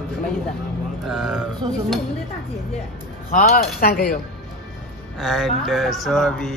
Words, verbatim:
什么意思？呃，你是我们的大姐姐。好，三个哟。And uh, so we